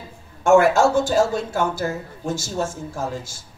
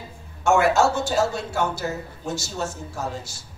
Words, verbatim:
our elbow-to-elbow encounter when she was in college.